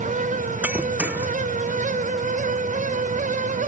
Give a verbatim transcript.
(no speech)